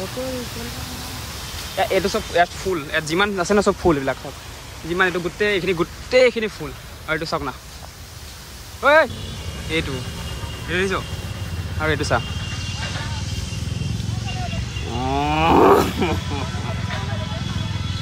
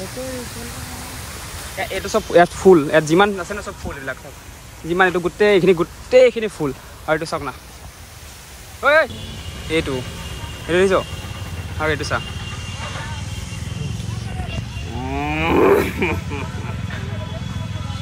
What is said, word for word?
এইটো চব ইয়াত ফুল, ইয়াত যিমান আছে না চব ফুল, এইবিলাক চব যিমান এইটো গোটেই এইখিনি গোটেইখিনি ফুল। আৰু এইটো চাওক না, ঐ এইটো এইটো দেখিছ, আৰু এইটো চা,